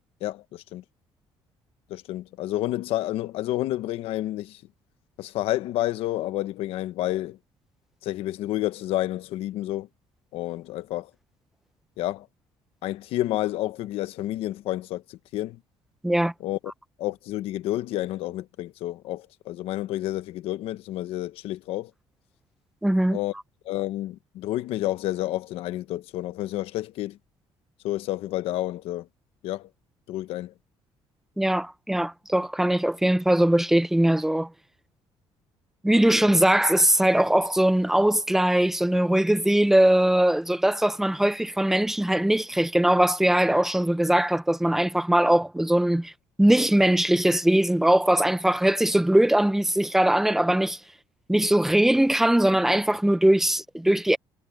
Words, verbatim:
Ja, das stimmt. Das stimmt. Also Hunde, also Hunde bringen einem nicht das Verhalten bei so, aber die bringen einem bei, tatsächlich ein bisschen ruhiger zu sein und zu lieben so. Und einfach, ja, ein Tier mal auch wirklich als Familienfreund zu akzeptieren. Ja. Und auch so die Geduld, die ein Hund auch mitbringt, so oft. Also mein Hund bringt sehr, sehr viel Geduld mit, ist immer sehr, sehr chillig drauf. Mhm. Und ähm, beruhigt mich auch sehr, sehr oft in einigen Situationen, auch wenn es immer schlecht geht. So ist er auf jeden Fall da und äh, ja, beruhigt einen. Ja, ja, doch, kann ich auf jeden Fall so bestätigen. Also, wie du schon sagst, ist es halt auch oft so ein Ausgleich, so eine ruhige Seele, so das, was man häufig von Menschen halt nicht kriegt. Genau, was du ja halt auch schon so gesagt hast, dass man einfach mal auch so ein nichtmenschliches Wesen braucht, was einfach, hört sich so blöd an, wie es sich gerade anhört, aber nicht, nicht so reden kann, sondern einfach nur durchs, durch die